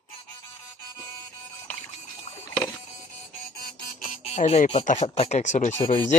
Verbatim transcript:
Ay, day patak tak suruh-suruh